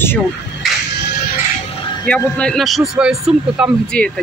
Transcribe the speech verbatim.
Я вот ношу свою сумку там, где это.